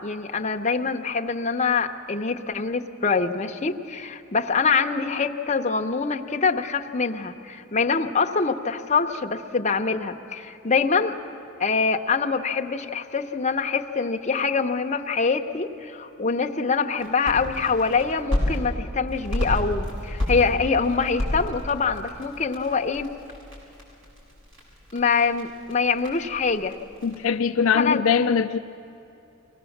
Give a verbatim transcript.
يعني انا دايما بحب ان انا ان هي تتعمل لي سبرايز ماشي. بس انا عندي حته صغنونه كده بخاف منها، مع انها اصلا ما بتحصلش بس بعملها دايما. آه انا ما بحبش احساس ان انا احس ان في حاجه مهمه في حياتي والناس اللي انا بحبها قوي حواليا ممكن ما تهتمش بيه، او هي هي هم هيهتموا طبعا بس ممكن ان هو ايه ما ما يعملوش حاجه. بتحبي يكون عندك فانا دايما